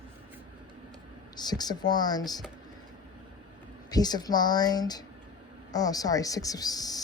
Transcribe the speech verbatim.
Six of Wands. Peace of mind. Oh, sorry. Six of